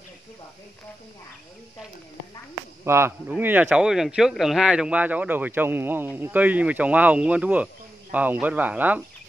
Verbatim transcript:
Và đúng như nhà cháu đằng trước, đằng hai, đằng ba cháu đều phải trồng cây, nhưng mà trồng hoa hồng luôn thua. Hoa hồng vất vả lắm.